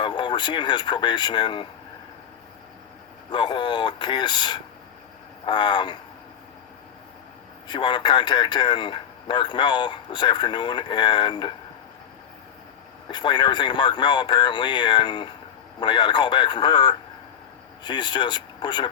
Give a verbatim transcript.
of overseeing his probation in the whole case. Um, she wound up contacting Mark Mell this afternoon and explained everything to Mark Mell apparently, and when I got a call back from her, she's just pushing it